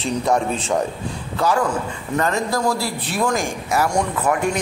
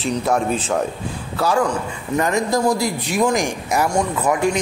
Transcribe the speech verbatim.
চিন্তার বিষয়, কারণ নরেন্দ্র মোদীর জীবনে এমন ঘটেনি